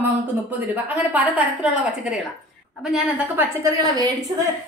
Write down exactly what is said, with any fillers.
നമുക്ക് മുപ്പത് രൂപ. അങ്ങനെ പല തരത്തിലുള്ള പച്ചക്കറികളാണ്. അപ്പൊ ഞാൻ എന്തൊക്കെ പച്ചക്കറികളാണ് മേടിച്ചത്